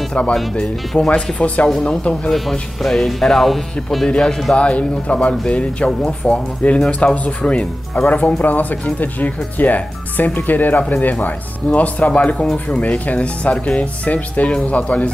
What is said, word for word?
no trabalho dele. E por mais que fosse algo não tão relevante pra ele, era algo que poderia ajudar ele no trabalho dele de alguma forma e ele não estava usufruindo. Agora vamos pra nossa quinta dica, que é sempre querer aprender mais. No nosso trabalho como filmmaker é necessário que a gente sempre esteja nos atualizando